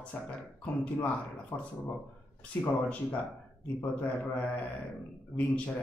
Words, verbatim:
per continuare, la forza proprio psicologica di poter eh, vincere